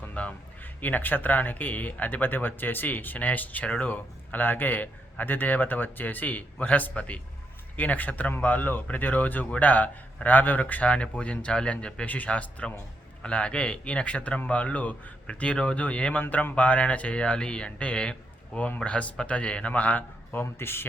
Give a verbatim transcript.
తెలుసుకుందాం. ఈ నక్షత్రానికి అధిపతి వచ్చేసి శనేశ్వరుడు, అలాగే అధిదేవత వచ్చేసి బృహస్పతి. ఈ నక్షత్రం వాళ్ళు ప్రతిరోజు కూడా రావి వృక్షాన్ని పూజించాలి అని చెప్పేసి శాస్త్రము. అలాగే ఈ నక్షత్రం వాళ్ళు ప్రతిరోజు ఏ మంత్రం పారాయణ చేయాలి అంటే ఓం బృహస్పతయే నమః, ఓం తిష్య